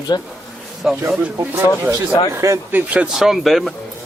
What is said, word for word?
Dobrze? Chciałbym poprosić wszystkich chętnych przed sądem